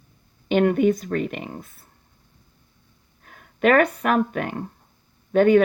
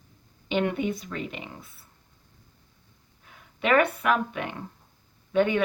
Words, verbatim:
in these readings. There is something that either